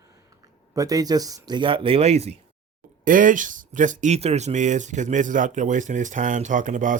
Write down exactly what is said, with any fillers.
But they just, they got, they lazy. Edge just ethers Miz because Miz is out there wasting his time talking about